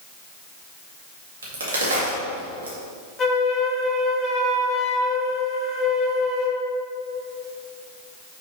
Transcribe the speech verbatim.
(no speech)